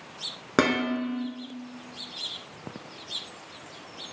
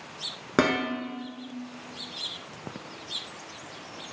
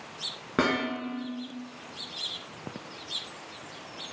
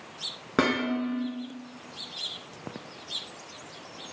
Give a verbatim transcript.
(no speech)